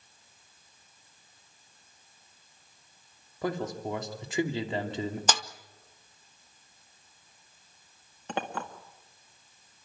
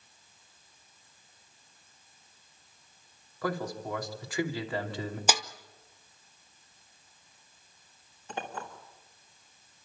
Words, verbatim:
Teufelsbürst attributed them to the